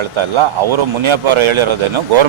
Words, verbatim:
ಹೇಳ್ತಾ ಇಲ್ಲ. ಅವರು ಮುನಿಯಪ್ಪ ಅವರು ಹೇಳಿರೋದೇನು ಗೌರ್ಮೆಂಟ್